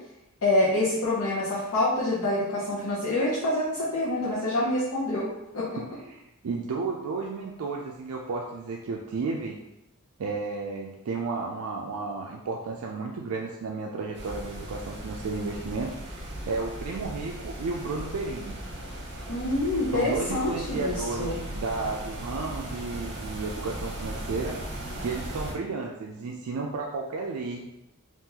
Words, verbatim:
é, esse problema, essa falta de, da educação financeira. Eu ia te fazer essa pergunta, mas você já me respondeu. E do- dois mentores assim, que eu posso dizer que eu tive, é, que tem uma, uma, uma importância muito grande assim, na minha trajetória de educação financeira e investimento, é o Primo Rico e o Bruno Perini. Hum, São dois interessante influenciadores isso. da, do ramo de, de educação financeira e eles são brilhantes, eles ensinam para qualquer lei.